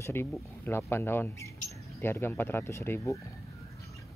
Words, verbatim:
seribu, delapan daun di harga empat ratus ribu.